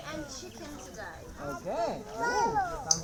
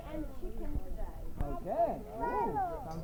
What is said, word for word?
And chicken today. Okay. Ooh.